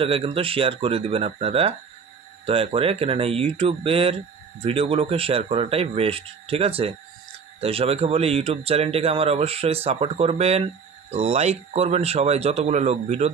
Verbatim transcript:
জায়গায় কিন্তু শেয়ার করে দিবেন আপনারা দয়া করে, কেননা ইউটিউবের ভিডিওগুলোকে শেয়ার করাটাই বেস্ট, ঠিক আছে। তাই সবাইকে বলি ইউটিউব চ্যানেলটিকে আমার অবশ্যই সাপোর্ট করবেন, লাইক করবেন সবাই, যতগুলো লোক ভিডিও